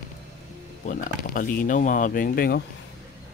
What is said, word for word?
Po, napakalinaw mga kabengbeng, oh.